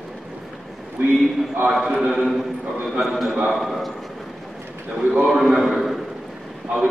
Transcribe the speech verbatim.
We are children of the continent of Africa, that we all remember